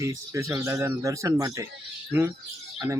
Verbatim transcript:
special દાદાના દર્શન માટે હું અને